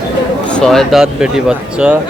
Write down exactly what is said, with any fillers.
ছয় দাঁত বেটি বাচ্চা।